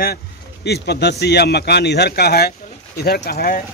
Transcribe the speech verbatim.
इस पद्धति से यह मकान इधर का है, इधर का है।